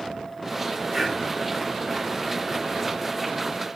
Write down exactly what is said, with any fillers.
(no speech)